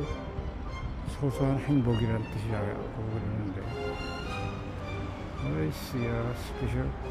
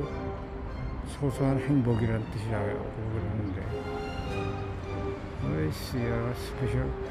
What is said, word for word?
소소한 행복이라는 뜻이라고 그러는데, 어이씨야 스페셜